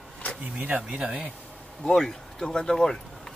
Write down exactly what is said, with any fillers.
Y mira, mira, eh. Gol, estoy jugando gol.